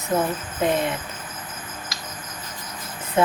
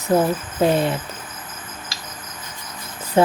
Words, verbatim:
สองแปด